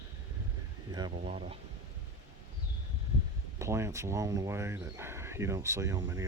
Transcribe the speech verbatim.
you have a lot of plants along the way that you don't see on many